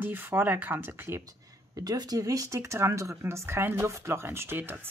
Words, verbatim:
die Vorderkante klebt. Ihr dürft die richtig dran drücken, dass kein Luftloch entsteht dazu.